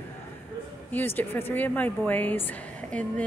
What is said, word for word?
Used it for three of my boys, and then